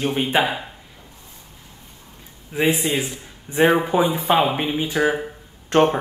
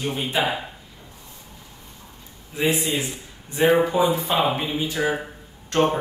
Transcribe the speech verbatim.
U V dye. This is zero point five millimeter dropper.